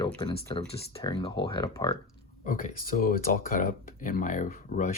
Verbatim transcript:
open instead of just tearing the whole head apart. Okay, so it's all cut up in my rush